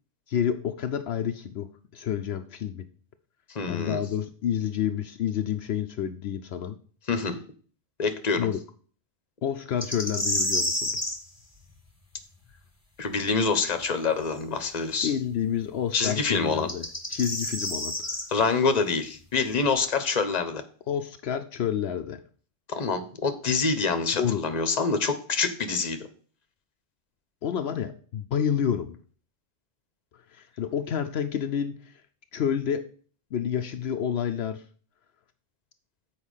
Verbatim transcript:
Yeri o kadar ayrı ki bu söyleyeceğim filmin. Yani Hmm. daha doğrusu izleyeceğimiz, izlediğim şeyin söylediğim sana. Hı hı. Bekliyorum. Moruk. Oscar çöllerdeyi biliyor musun? Şu bildiğimiz Oscar çöllerden bahsediyorsun. Bildiğimiz Oscar Çizgi film olan. çöllerde. Çizgi film olan. Rango da değil. Bildiğin Oscar çöllerde. Oscar çöllerde. Tamam. O diziydi yanlış Moruk. hatırlamıyorsam da çok küçük bir diziydi. Ona var ya bayılıyorum. Yani o kertenkelenin çölde böyle yaşadığı olaylar,